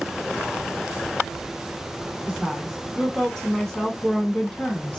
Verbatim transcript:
Besides, you were folks and myself were on good terms.